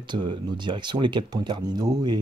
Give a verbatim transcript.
nos directions, les quatre points cardinaux et